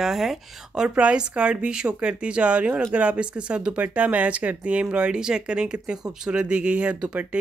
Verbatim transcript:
है और price card भी शो करती जा रही हूँ। और अगर आप इसके साथ दुपट्टा मैच करती हैं, एम्ब्रॉयडरी चेक करें कितनी खूबसूरत दी गई है दुपट्टे